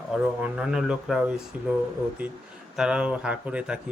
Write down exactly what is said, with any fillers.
আরও অন্যান্য লোকরা এসেছিল অতীত, তারাও হাঁ করে তাকিয়ে